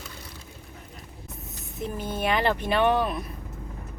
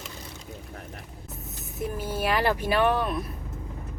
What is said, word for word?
สิเมียแล้วพี่น้อง